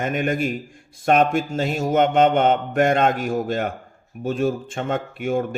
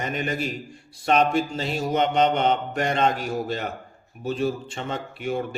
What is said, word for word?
कहने लगी, सापित नहीं हुआ बाबा बैरागी हो गया। बुजुर्ग छमक की ओर